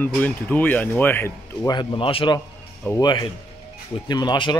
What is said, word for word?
بوينت اتنين يعني واحد وواحد من عشرة او واحد واتنين من عشرة.